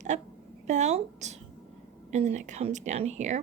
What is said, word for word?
a belt, and then it comes down here.